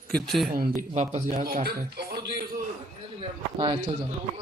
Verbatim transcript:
ਕਿੱਥੇ? ਫੋਨ ਦੀ ਵਾਪਸ ਜਾ ਕਰ। ਹਾਂ ਇੱਥੋਂ ਜਾ।